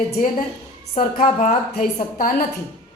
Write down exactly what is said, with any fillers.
જે સરખા ભાગ થઈ શકતા નથી.